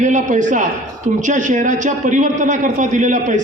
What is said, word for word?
दिलेला पैसा तुमच्या शहराच्या परिवर्तनाकरता दिलेला पैसा